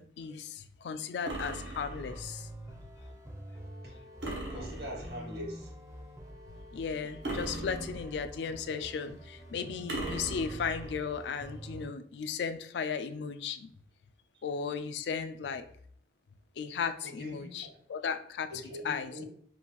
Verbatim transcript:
is considered as harmless. Consider as harmless. Yeah, just flirting in their D M session. Maybe you see a fine girl and you know you send fire emoji, or you send like a heart Okay. emoji or that cat with Okay. eyes.